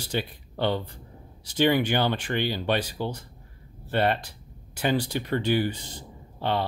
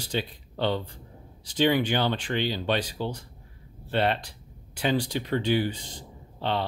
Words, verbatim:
characteristic of steering geometry in bicycles that tends to produce uh,